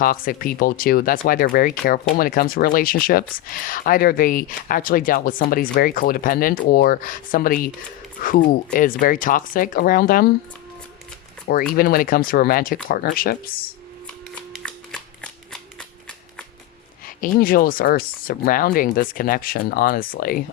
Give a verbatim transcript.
toxic people too. That's why they're very careful when it comes to relationships. Either they actually dealt with somebody who's very codependent or somebody who is very toxic around them, or even when it comes to romantic partnerships. Angels are surrounding this connection, honestly.